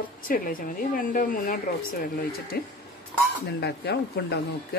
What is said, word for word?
കുറച്ച് വെള്ളം ഒഴിച്ചാൽ മതി. രണ്ടോ മൂന്നോ ഡ്രോപ്സ് വെള്ളം ഒഴിച്ചിട്ട് ഇതുണ്ടാക്കുക. ഉപ്പുണ്ടോ നോക്കുക.